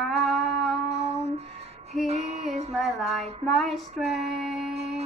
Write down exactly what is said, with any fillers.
He is my light, my strength.